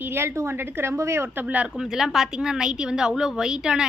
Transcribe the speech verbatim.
Material two ஹண்ட்ரடுக்கு ரொம்பவே ஒர்த்தபுளாக இருக்கும். இதெல்லாம் பார்த்தீங்கன்னா நைட்டி வந்து அவ்வளோ வெயிட்டான